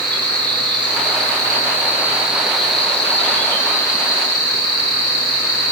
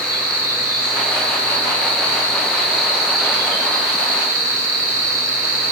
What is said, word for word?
(no speech)